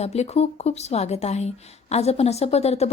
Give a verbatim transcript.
आपले खूप खूप स्वागत आहे। आज आपण असा पदार्थ